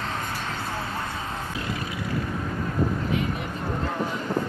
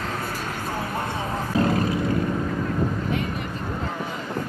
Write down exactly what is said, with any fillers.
(no speech)